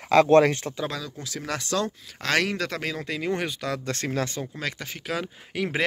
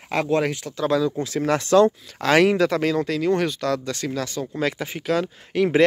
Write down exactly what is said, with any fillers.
Agora a gente está trabalhando com inseminação, ainda também não tem nenhum resultado da inseminação, como é que está ficando. Em breve